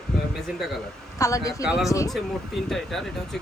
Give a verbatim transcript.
magenta colour colour দেখিয়ে colour হচ্ছে মোট তিনটা, এটা এটা হচ্ছে